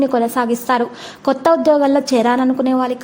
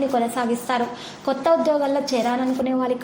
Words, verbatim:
కొనసాగిస్తారు. కొత్త ఉద్యోగాల్లో చేరాలనుకునే వాళ్ళకి